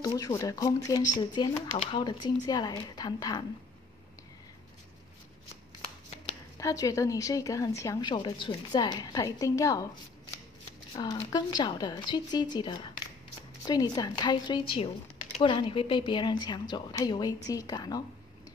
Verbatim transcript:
独处的空间时间呢，好好的静下来谈谈。他觉得你是一个很抢手的存在，他一定要啊、呃、更早的去积极的对你展开追求，不然你会被别人抢走，他有危机感哦。